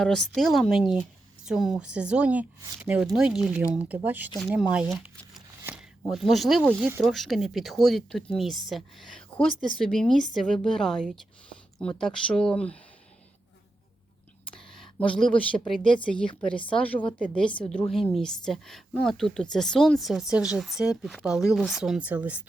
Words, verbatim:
Ростила мені в цьому сезоні не одної ділянки, бачите, немає. От, можливо, їй трошки не підходить тут місце. Хости собі місце вибирають. От, так що, можливо, ще прийдеться їх пересаджувати десь у друге місце. Ну, а тут оце сонце, оце вже це підпалило сонце листок.